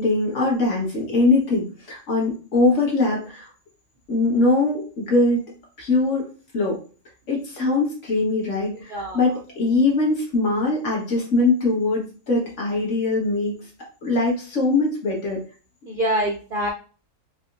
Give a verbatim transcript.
painting or dancing, anything on overlap, no guilt, pure flow. It sounds dreamy, right? Yeah. But even small adjustment towards that ideal makes life so much better. Yeah, exactly.